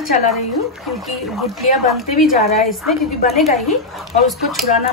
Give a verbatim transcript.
चला रही हूँ क्योंकि गुठलियाँ बनते भी जा रहा है इसमें, क्योंकि बनेगा ही और उसको छुड़ाना